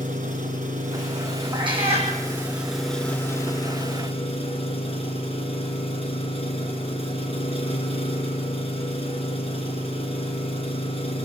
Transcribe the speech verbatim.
(no speech)